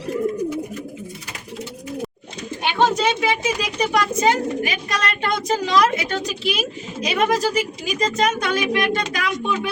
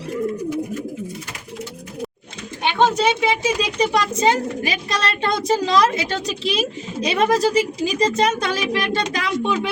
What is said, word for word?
এখন যে পেয়ারটি দেখতে পাচ্ছেন রেড কালারটা হচ্ছে নর, এটা হচ্ছে কিং। এইভাবে যদি নিতে চান তাহলে এই পেয়ারটার দাম পড়বে